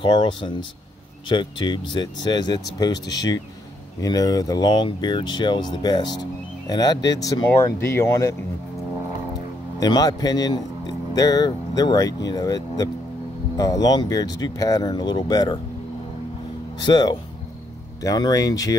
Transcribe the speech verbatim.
Carlson's choke tubes that says it's supposed to shoot, you know, the long beard shell is the best. And I did some R and D on it, and in my opinion, they're they're right. You know, it, the uh, long beards do pattern a little better. So, downrange here.